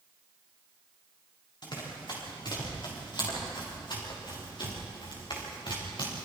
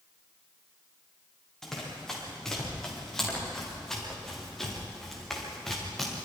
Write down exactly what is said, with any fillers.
(no speech)